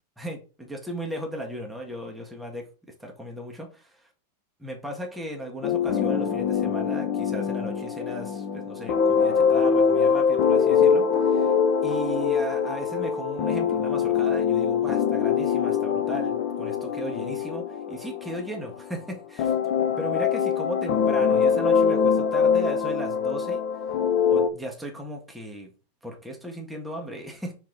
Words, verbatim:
Yo estoy muy lejos del ayuno, ¿no? Yo, yo soy más de estar comiendo mucho. Me pasa que en algunas ocasiones, los fines de semana, quizás en la noche y cenas, pues no sé, comida chatarra, comida rápida, por así decirlo. Y a, a veces me como un ejemplo, una mazorcada, y yo digo, guau, está grandísima, está brutal, con esto quedo llenísimo. Y sí, quedo lleno. Pero mira que si como temprano y esa noche me acuesto tarde, a eso de las doce o ya estoy como que, ¿por qué estoy sintiendo hambre?